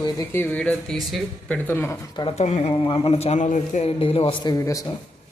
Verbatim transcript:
వీడికి వీడియో తీసి పెడుతున్నాం పెడతాం మేము మన ఛానల్ అయితే డైలీ వస్తాయి వీడియోస్.